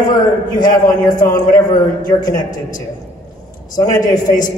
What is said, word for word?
whatever you have on your phone, whatever you're connected to. So I'm going to do Facebook.